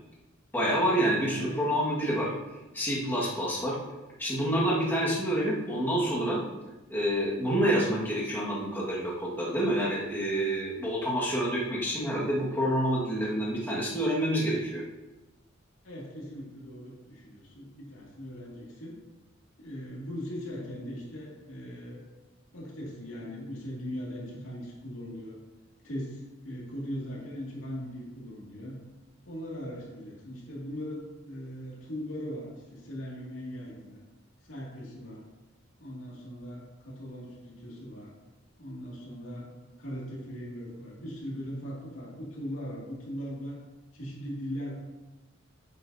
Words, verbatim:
Bayağı var yani bir sürü programlama dili var. C plus plus var. Şimdi bunlardan bir tanesini öğrenip ondan sonra e, bununla yazmak gerekiyor anladığım kadarıyla kodları değil mi? Yani e, bu otomasyona dökmek için herhalde bu programlama dillerinden bir tanesini öğrenmemiz gerekiyor. Evet, kesinlikle doğru düşünüyorsun. Bir tanesini öğreneceksin. Eee, bunu seçerken de işte eee, bakacaksın yani mesela dünyada en çok hangisi kullanılıyor? Test eee, kodu yazarken en çok hangi dil kullanılıyor? Onları araştıracaksın. İşte bunların eee tool'ları var. İşte Selenium, A I gibi. Cypress'i var. Ondan sonra Catalan Studio'su var. Ondan sonra Karate Framework var. Bir sürü böyle farklı farklı tool'lar var. Bu tool'larda çeşitli diller